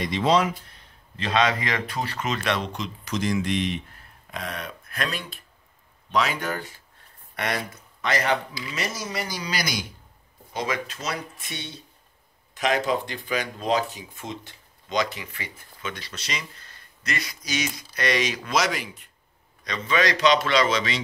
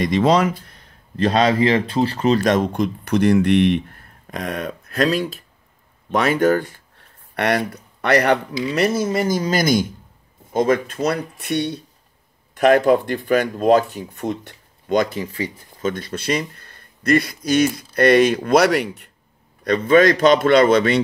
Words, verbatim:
eighty-one. You have here two screws that we could put in the uh, hemming binders, and I have many many many over twenty type of different walking foot walking feet for this machine. This is a webbing, a very popular webbing.